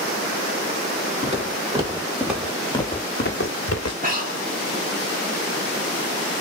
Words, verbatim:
(no speech)